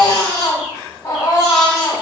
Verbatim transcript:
(no speech)